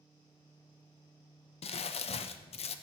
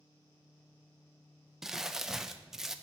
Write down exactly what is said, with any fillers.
(no speech)